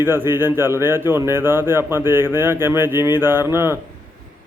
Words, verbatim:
ਦਾ season ਚੱਲ ਰਿਹਾ ਝੋਨੇ ਦਾ ਤੇ ਆਪਾਂ ਦੇਖਦੇ ਆ ਕਿਵੇਂ ਜ਼ਿਮੀਂਦਾਰ ਨਾ